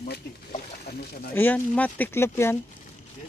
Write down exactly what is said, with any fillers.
Matik, ano sana? Ayan, matiklop yan.